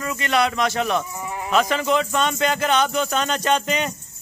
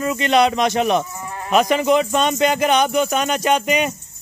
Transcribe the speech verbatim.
की लाट माशाल्लाह। Hasan goat farm पे अगर आप दोस्त आना चाहते हैं